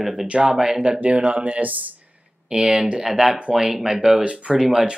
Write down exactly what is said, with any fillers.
of a job I ended up doing on this. And at that point, my bow is pretty much